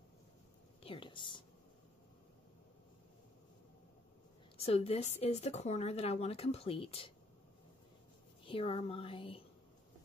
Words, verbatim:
Here it is. So this is the corner that I want to complete. Here are my